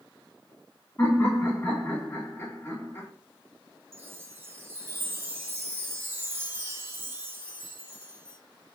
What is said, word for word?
(no speech)